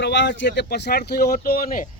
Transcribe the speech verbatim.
પ્રવાહ છે તે પસાર થયો હતો અને